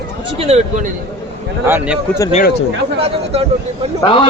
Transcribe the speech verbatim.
కూర్చుని పెట్టుకోండి. కూర్చొని నీడ వచ్చింది.